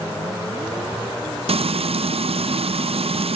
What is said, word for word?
(no speech)